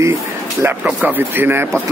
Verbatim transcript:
laptop काफी thin है, पतला